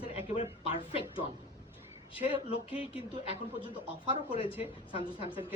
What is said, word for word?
একেবারে perfect ton. সে লক্ষ্যেই কিন্তু এখন পর্যন্ত অফারও করেছে সঞ্জু স্যামসনকে